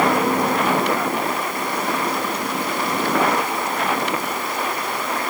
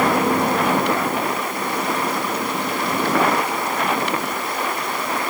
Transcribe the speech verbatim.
(no speech)